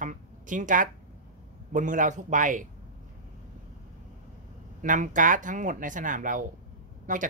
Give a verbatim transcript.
ทำทิ้งการ์ดบนมือเราทุกใบนำการ์ดทั้งหมดในสนามเรานอกจาก